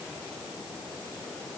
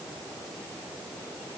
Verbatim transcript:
(no speech)